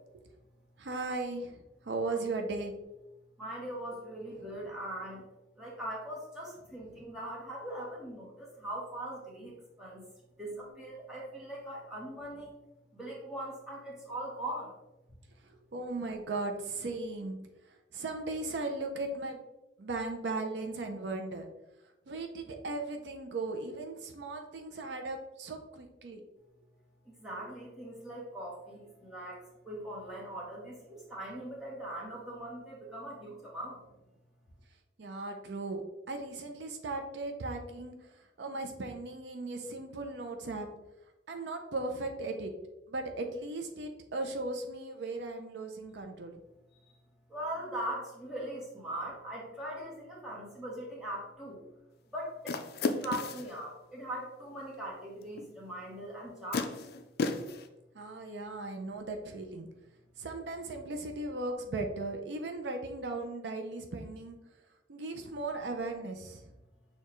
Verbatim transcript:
Hi, how was your day? My day was really good, and like I was just thinking that have you ever noticed how fast daily expense disappear? I feel like I earn money, blink once, and it's all gone. Oh my god, same. Some days I look at my bank balance and wonder, where did everything go? Even small things add up so quickly. Exactly, things like coffee, snacks, quick online order, they seem tiny, but at the end of the month they become a huge amount. Yeah, true. I recently started tracking uh, my spending in a simple notes app. I'm not perfect at it, but at least it uh, shows me where I'm losing control. Well, that's really smart. I tried using a fancy budgeting app too, but it stressed me out. It had too many categories, reminder, and charts. Ah, yeah, I know that feeling. Sometimes simplicity works better. Even writing down daily spending gives more awareness.